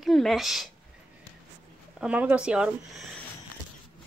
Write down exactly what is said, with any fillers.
Mesh. Um, I'm gonna go see Autumn.